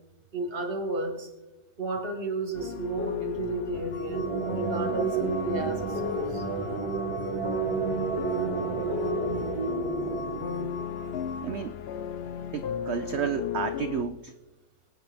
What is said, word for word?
In other words, water use is more utilitarian regardless of gas source. I mean, the cultural attitudes